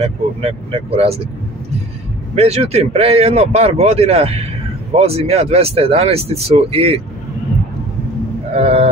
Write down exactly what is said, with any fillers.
neku, neku, neku razliku. Međutim, pre jedno par godina vozim ja dvesta jedanaesticu i